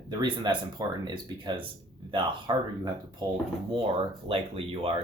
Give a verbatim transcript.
The reason that's important is because the harder you have to pull, the more likely you are